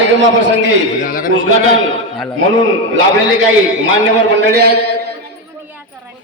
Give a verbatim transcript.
कार्यक्रमाप्रसंगी उद्घाटन म्हणून लाभलेले काही मान्यवर मंडळी आहेत.